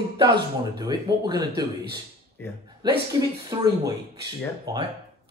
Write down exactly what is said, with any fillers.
he does want to do it, what we're going to do is, yeah. let's give it three weeks, yeah. right?